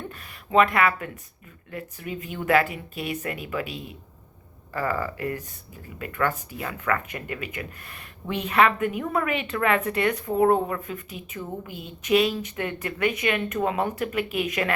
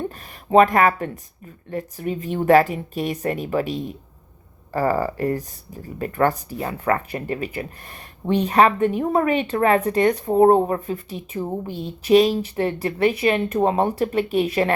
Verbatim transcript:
what happens? Let's review that in case anybody uh, is a little bit rusty on fraction division. We have the numerator as it is, four over fifty-two. We change the division to a multiplication